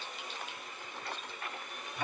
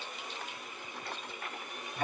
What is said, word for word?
(no speech)